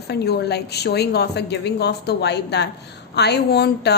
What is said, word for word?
and you're like showing off and giving off the vibe that I won't uh,